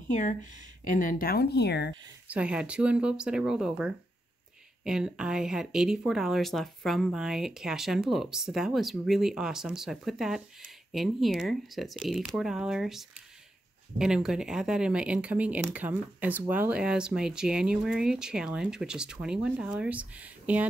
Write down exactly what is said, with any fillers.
here and then down here. So I had two envelopes that I rolled over, and I had eighty-four dollars left from my cash envelopes. So that was really awesome. So I put that in here. So it's eighty-four dollars. And I'm going to add that in my incoming income, as well as my January challenge, which is twenty-one dollars. And